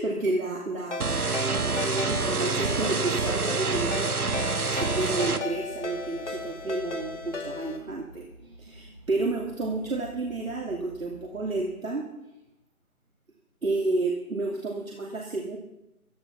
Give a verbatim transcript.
perché la, la, la, muchos años antes. Pero me gustó mucho la primera, la encontré un poco lenta. Eh, me gustó mucho más la segunda.